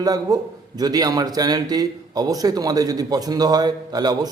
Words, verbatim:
রাখবো। যদি আমার চ্যানেলটি অবশ্যই তোমাদের যদি পছন্দ হয় তাহলে অবশ্যই